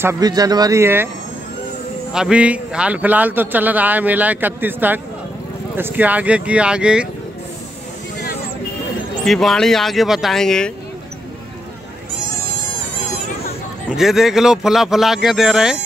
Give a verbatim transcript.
छब्बीस जनवरी है, अभी हाल फिलहाल तो चल रहा है मेला इकतीस तक। इसके आगे की आगे की वाणी आगे बताएंगे। ये देख लो फुला फुला के दे रहे।